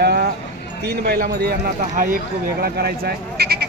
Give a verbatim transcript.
तीन बैलामध्ये यांना आता हा एक वेगळा करायचा आहे।